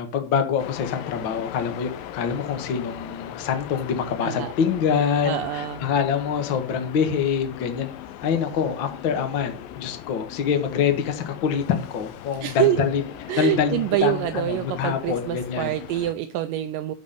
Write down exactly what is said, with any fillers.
'Pag bago ako sa isang trabaho akala mo yu akala mo kung sinong santong di Oo. makabasag pinggan, Oo. akala mo sobrang behave ganyan. Ay naku, after a month, Diyos ko, sige mag-ready ka sa kakulitan ko kung daldalin daldalin Yun ba yung kitang ano, ano yung kapag maghapon Christmas ganyan. party yung ikaw na yung namu